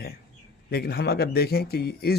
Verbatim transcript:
है। लेकिन हम अगर देखें कि इस